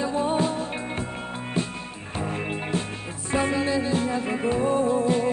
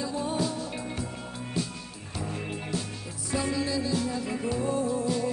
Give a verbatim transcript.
walk, it's something that you never go.